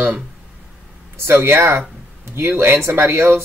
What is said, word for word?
Um, so yeah, you and somebody else